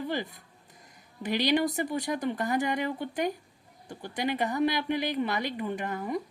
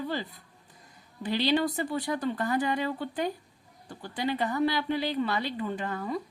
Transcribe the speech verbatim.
भेड़िए ने उससे पूछा, तुम कहाँ जा रहे हो कुत्ते? तो कुत्ते ने कहा, मैं अपने लिए एक मालिक ढूंढ रहा हूँ।